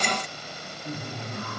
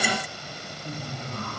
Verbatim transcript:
(no speech)